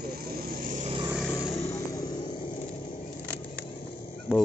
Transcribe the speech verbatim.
bự